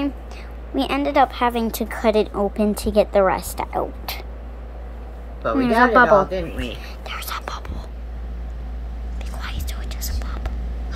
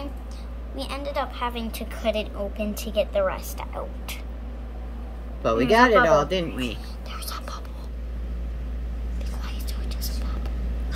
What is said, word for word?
We ended up having to cut it open to get the rest out. But we There's got it all, didn't we? There's a bubble. Be quiet so it doesn't pop.